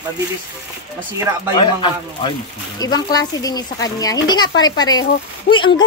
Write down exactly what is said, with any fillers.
Mabilis masira ba yung ay, mga ay, ano? Ay, ibang klase din yung sa kanya. Hindi nga pare-pareho. Uy, ang